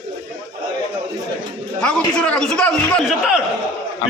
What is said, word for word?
দুশো টাকা দুশো টাকা দুশো সত্তর